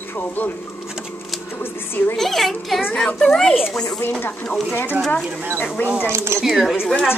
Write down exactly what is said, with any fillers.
problem. It was the ceiling. He ain't tearing out the rails. When it rained up in old Edinburgh, it rained down here. here